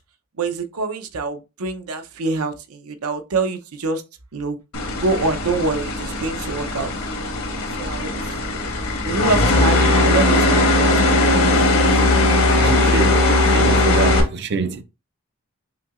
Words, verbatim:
but it's the courage that will bring that fear out in you, that will tell you to just, you know, go on, don't worry, it's going to work out. So yes, we love to have you. Opportunity.